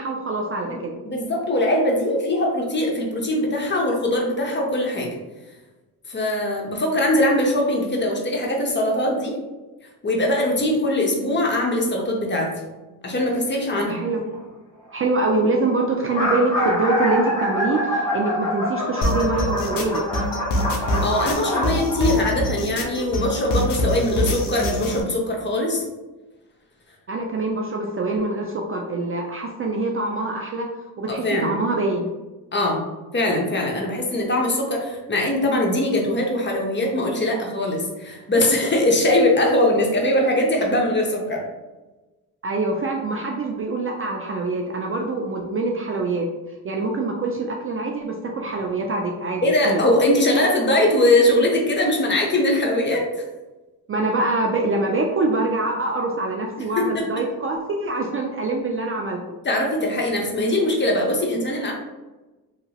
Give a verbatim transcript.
وخلاص على كده. بالظبط، والعلبه دي فيها بروتين، في البروتين بتاعها والخضار بتاعها وكل حاجه. فبفكر انزل اعمل شوبينج كده واشتري حاجات السلطات دي، ويبقى بقى روتين كل اسبوع اعمل السلطات بتاعتي عشان ما كسلش عنها. حلو حلو قوي. ولازم برضو تخلي بالك في الدايت اللي انت بتعمليه انك ما تنسيش تشربي ميه ضروريه. اه انا بشرب ميه كتير عاده يعني، وبشرب برضه السوائل من غير سكر، مش بشرب سكر خالص. انا كمان بشرب السوائل من غير سكر، حاسه ان هي طعمها احلى وبتحسي طعمها باين. اه فعلا فعلا انا بحس ان طعم السكر، مع ان طبعا اديني جاتوهات وحلويات ما اقولش لا خالص، بس الشاي بالقهوه والنسكافيه والحاجات دي احبها من غير سكر. ايوه فعلا، ما حدش بيقول لا على الحلويات. انا برضو مدمنه حلويات، يعني ممكن ما اكلش الاكل العادي بس اكل حلويات عادي عادي ايه ده؟ كتير. او انت شغاله في الدايت وشغلتك كده مش منعاكي من الحلويات؟ ما انا بقى ب... لما باكل برجع اقرص على نفسي واعمل دايت قاسي عشان الم اللي انا عملته. تعرفي تلحقي نفسك، ما هي دي المشكله بقى. بصي الانسان اللي